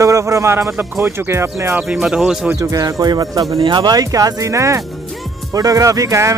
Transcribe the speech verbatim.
Photographer हमारा मतलब खो चुके हैं, अपने आप ही मदहोश हो चुके हैं, कोई मतलब नहीं। हाँ भाई क्या सीन है, फोटोग्राफी कायम